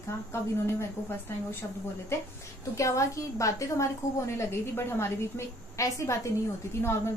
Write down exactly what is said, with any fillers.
था, कब इन्होंने मेरे को फर्स्ट टाइम वो शब्द बोले थे। तो क्या हुआ कि बातें तो हमारी खूब होने लगी थी, बट हमारे बीच में ऐसी बातें नहीं होती थी, नॉर्मल